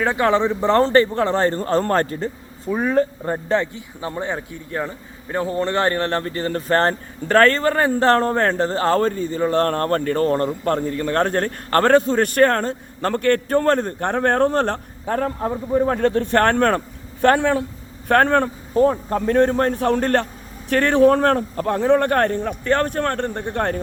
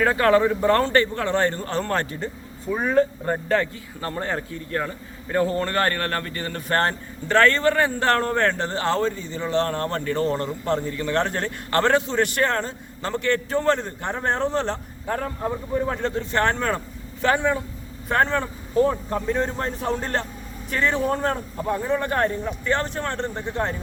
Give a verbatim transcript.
ഇതിൻ്റെ കളർ ഒരു brown type കളറായിരുന്നു, അത് മാറ്റിയിട്ട് ഫുള്ള് റെഡാക്കി നമ്മൾ ഇറക്കിയിരിക്കുകയാണ്. പിന്നെ ഹോണ് കാര്യങ്ങളെല്ലാം ഫിറ്റ് ചെയ്തിട്ടുണ്ട്. ഫാൻ ഡ്രൈവറിന് എന്താണോ വേണ്ടത് ആ ഒരു രീതിയിലുള്ളതാണ് ആ വണ്ടിയുടെ ഓണറും പറഞ്ഞിരിക്കുന്നത്. കാരണം വെച്ചാൽ അവരുടെ സുരക്ഷയാണ് നമുക്ക് ഏറ്റവും വലുത്. കാരണം വേറെ ഒന്നുമല്ല, കാരണം അവർക്കിപ്പോൾ ഒരു വണ്ടിയിലത്തൊരു ഫാൻ വേണം ഫാൻ വേണം ഫാൻ വേണം ഹോൺ കമ്പനി വരുമ്പോൾ അതിന് സൗണ്ടില്ല, ചെറിയൊരു ഹോൺ വേണം. അപ്പോൾ അങ്ങനെയുള്ള കാര്യങ്ങൾ അത്യാവശ്യമായിട്ട് എന്തൊക്കെ കാര്യങ്ങൾ